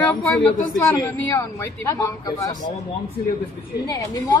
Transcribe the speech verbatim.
Pojma, to stvarno nije on moj tip momka baš. Ne, ni